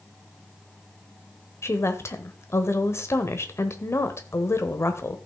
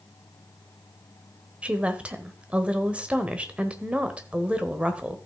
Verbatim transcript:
She left him, a little astonished and not a little ruffled.